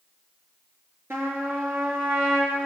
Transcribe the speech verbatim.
(no speech)